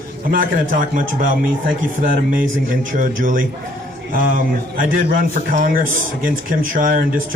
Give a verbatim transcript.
I'm not going to talk much about me. Thank you for that amazing intro, Julie. Um, I did run for Congress against Kim Schreier in District